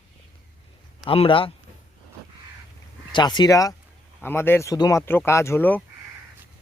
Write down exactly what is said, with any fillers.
আমরা চাষিরা আমাদের শুধুমাত্র কাজ হলো